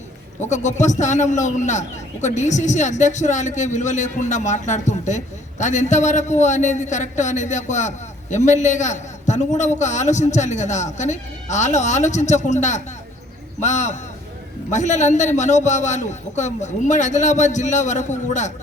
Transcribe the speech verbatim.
ఒక గొప్ప స్థానంలో ఉన్న ఒక డీసీసీ అధ్యక్షురాలకే విలువ లేకుండా మాట్లాడుతుంటే అది ఎంతవరకు అనేది కరెక్ట్ అనేది ఒక ఎమ్మెల్యేగా తను కూడా ఒక ఆలోచించాలి కదా. కానీ ఆలో ఆలోచించకుండా మా మహిళలందరి మనోభావాలు ఒక ఉమ్మడి ఆదిలాబాద్ జిల్లా వరకు కూడా